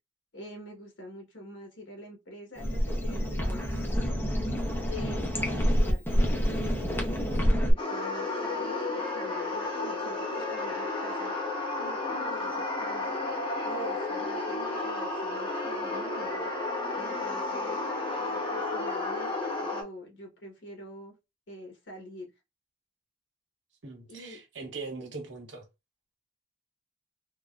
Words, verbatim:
Eh, me gusta mucho más ir a la empresa, no tener como eh, el lugar de trabajo, saber que uno sale y cambia de consciente que está uno en la casa, tiene como ese cambio y es realmente imaginarse mucho el mundo. Entonces, eh, personalmente, yo, yo prefiero eh, salir Mm, y entiendo tu punto.